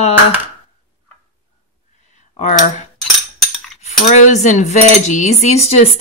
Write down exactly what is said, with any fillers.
uh, our frozen veggies. These just